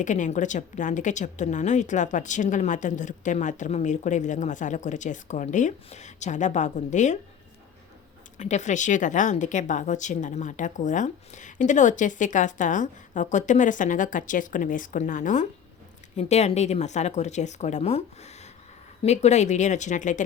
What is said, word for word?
అందుకే నేను కూడా చెప్ అందుకే చెప్తున్నాను, ఇట్లా పచ్చిశనగలు మాత్రం దొరికితే మాత్రమే మీరు కూడా ఈ విధంగా మసాలా కూర చేసుకోండి, చాలా బాగుంది. అంటే ఫ్రెష్ కదా, అందుకే బాగా వచ్చిందనమాట కూర. ఇందులో వచ్చేసి కాస్త కొత్తిమీర సన్నగా కట్ చేసుకుని వేసుకున్నాను. ఇంతే అండి ఇది మసాలా కూర చేసుకోవడము. మీకు కూడా ఈ వీడియో నచ్చినట్లయితే